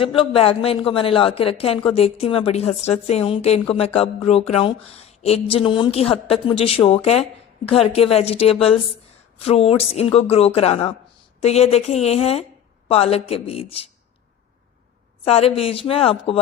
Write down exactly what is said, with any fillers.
Ziplock bag में इनको मैंने ला के रखा है। इनको देखती मैं बड़ी हसरत से हूँ कि इनको मैं कब ग्रो कराऊँ। एक जुनून की हद तक मुझे शौक है घर के वेजिटेबल्स फ्रूट्स इनको ग्रो कराना। तो ये देखें, ये हैं पालक के बीज, सारे बीज मैं आपको